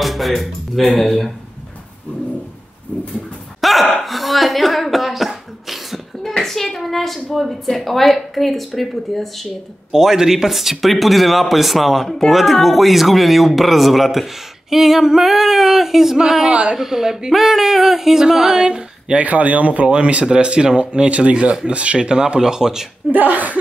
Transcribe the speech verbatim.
Pe venele. Ой, не мой gosto. Nu šeit man naša bobice. Ой, критус припут и да се шиета. Ой, дали път че припут иде напой с нама. Погledajte колко е изгубljeni и бързо, брате. He got murder, he's mine. Murder, he's mine. Ja i Hlad imamo problem, mi se dresiramo, neće lik da se šeita napolju, a hoće. Da.